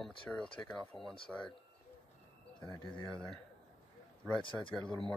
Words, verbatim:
Material taken off on one side, then I do the other. The right side's got a little more